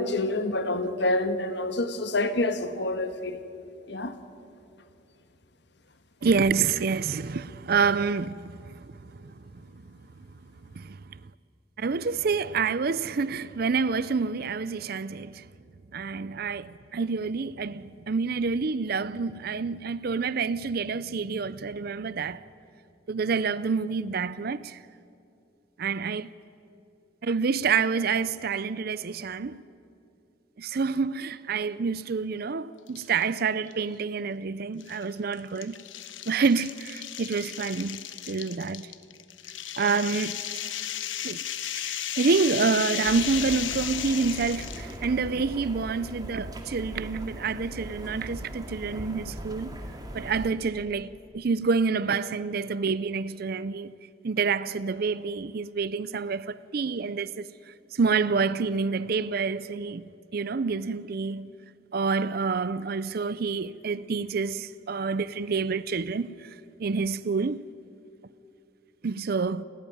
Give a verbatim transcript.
children but on the parent and also society as a whole, I feel. Yeah. Yes, yes. Um, I would just say I was when I watched the movie, I was Ishan's age, and I I really I, I mean I really loved. I I told my parents to get a C D also. I remember that because I loved the movie that much, and I I wished I was as talented as Ishan. So I used to, you know, st- I started painting and everything. I was not good, but it was fun to do that. Um, I think uh, Ram Shankar Nukam, he himself, and the way he bonds with the children, with other children, not just the children in his school, but other children. Like he was going in a bus and there's a baby next to him. He interacts with the baby. He's waiting somewhere for tea, and there's this small boy cleaning the table. So he, you know, gives him tea. Or um, also he uh, teaches uh, differently abled children in his school. So